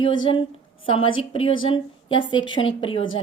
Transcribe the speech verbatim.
प्रयोजन, सामाजिक प्रयोजन या शैक्षणिक प्रयोजन।